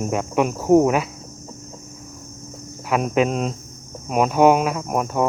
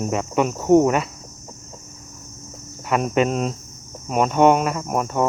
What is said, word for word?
แบบต้นคู่นะพันเป็นหมอนทองนะครับหมอนทอง